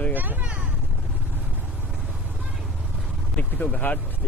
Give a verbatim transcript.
হয়ে গেছে। দিক থেকে ঘাট